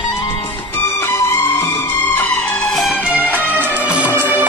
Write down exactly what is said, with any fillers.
(no speech)